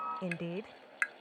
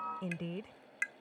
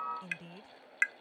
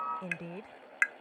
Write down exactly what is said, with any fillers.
Indeed.